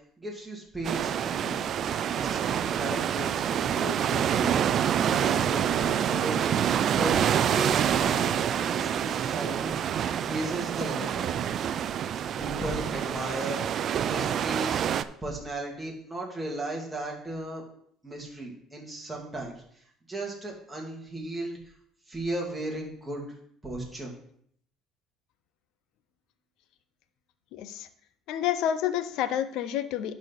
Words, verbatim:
gives you space. Personality not realize that uh, mystery in sometimes just unhealed fear wearing good posture. Yes. And there's also the subtle pressure to be